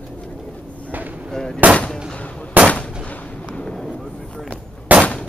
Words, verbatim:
Uh,